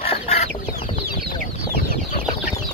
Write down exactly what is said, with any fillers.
(no speech)